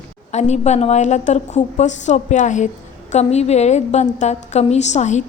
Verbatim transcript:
आणि बनवायला तर खूपच सोपे आहेत. कमी वेळेत बनतात, कमी साहित्य